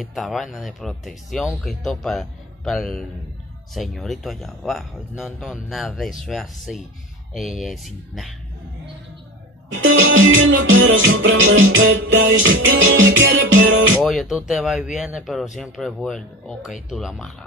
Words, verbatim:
esta vaina de protección, que esto para, para el señorito allá abajo. No, no, nada de eso es así, eh, sin nada. Oye, tú te vas y vienes, pero siempre vuelves. Ok, tú la amarras.